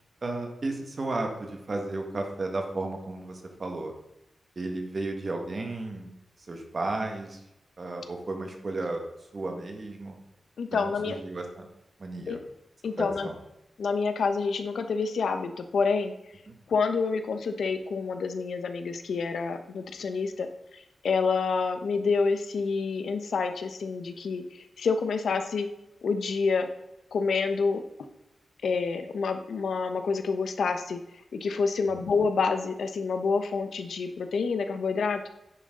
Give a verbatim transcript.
Hã, esse seu hábito de fazer o café da forma como você falou, ele veio de alguém, seus pais, hã, ou foi uma escolha sua mesmo? Da Então, onde na minha surgiu essa mania, en essa então, na tradição? na minha casa a gente nunca teve esse hábito, porém, Uhum. quando eu me consultei com uma das minhas amigas que era nutricionista, ela me deu esse insight, assim, de que se eu começasse o dia comendo, eh, uma uma uma coisa que eu gostasse e que fosse uma Uhum. boa base, assim, uma boa fonte de proteína, carboidrato,